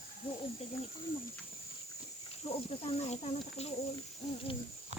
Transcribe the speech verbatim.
Luog ka ganit naman. Luog ka sana, sana sa kaluog. Mm-mm.